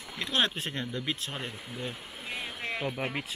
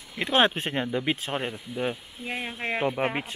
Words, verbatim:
Itu kan ada tulisannya The Beach, sorry, The yeah, yang kayak Toba Beach.